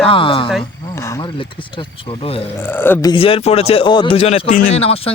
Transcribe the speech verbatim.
আমার ইলেকট্রিকটা ছোট বিজয়ের পড়েছে ও দুজনে তিনজন আমার